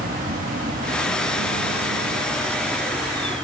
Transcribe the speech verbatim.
(no speech)